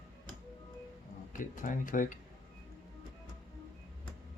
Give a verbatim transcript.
Okay, tiny click.